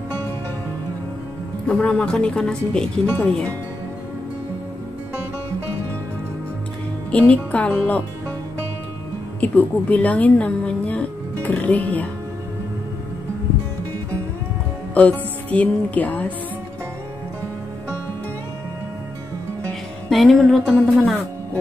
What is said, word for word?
Gak pernah makan ikan asin kayak gini kali ya. Ini kalau ibuku bilangin namanya gereh ya, asin guys. Nah ini menurut teman-teman aku